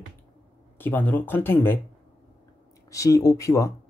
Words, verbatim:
기반으로 컨택 맵 씨오피와